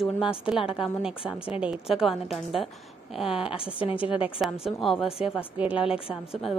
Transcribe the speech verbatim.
June മാസത്തിൽ നടക്കാൻ പോകുന്ന എക്സാംസിന് ഡേറ്റ്സ് ഒക്കെ വന്നിട്ടുണ്ട്. Assistant engineer എക്സാംസും overseer first grade level എക്സാംസും അതുപോലെ